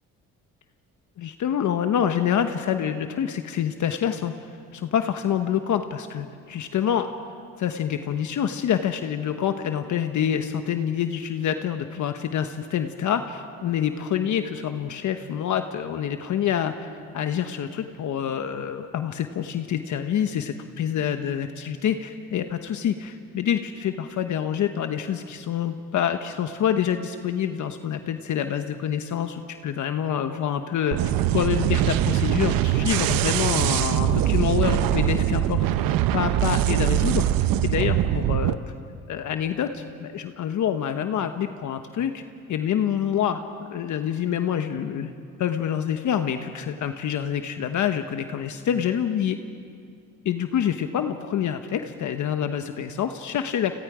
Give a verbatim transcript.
Justement, normalement, en général, c'est ça le le truc, c'est que ces tâches-là sont sont pas forcément bloquantes parce que justement, ça, c'est une des conditions. Si la tâche, elle est bloquante, elle empêche des centaines de milliers d'utilisateurs de pouvoir accéder à un système et cetera, on est les premiers, que ce soit mon chef, moi, te on est les premiers à à agir sur le truc pour, heu, avoir cette continuité de service et cette reprise de de l'activité, il y a pas de souci. Mais dès que tu te fais parfois déranger par des choses qui sont pas qui sont soit déjà disponibles dans ce qu'on appelle, tu sais, la base de connaissances où tu peux vraiment, heu, voir un peu, heu, toi-même lire ta procédure, suivre vraiment un document Word ou P D F, qu'importe, pas à pas et de résoudre. Et d'ailleurs pour, heu heu, anecdote, bah, je un jour on m'a vraiment appelé pour un truc et même moi, heu, je même moi je pas que je me lance des fleurs, mais vu que ça fait quand même plusieurs années que je suis là-bas, je connais quand même les systèmes, j'avais oublié. Et du coup, j'ai fait quoi? Mon premier réflexe, c'était aller dans la base de connaissances, chercher la